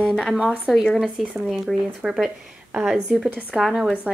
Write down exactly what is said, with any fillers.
And I'm also, you're going to see some of the ingredients for it, but uh, Zuppa Toscana was like